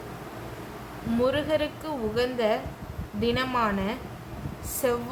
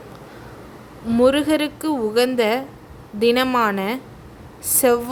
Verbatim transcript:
முருகருக்கு உகந்த தினமான செவ்வாய்